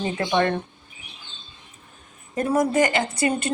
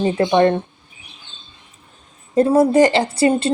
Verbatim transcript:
নিতে পারেন। এর মধ্যে এক চিমটি